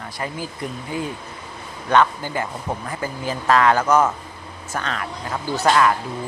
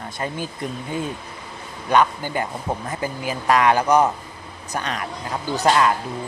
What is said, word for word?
ใช้มีดกึ่งที่รับในแบบของผมให้เป็นเนียนตาแล้วก็สะอาดนะครับดูสะอาดดู